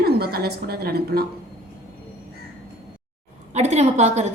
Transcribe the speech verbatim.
நம்ம கலர்ஸ் கூட அதில் அனுப்பலாம். அடுத்து நம்ம பார்க்குறது